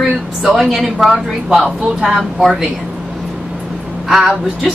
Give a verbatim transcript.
Sewing and embroidery while full-time RVing. I was just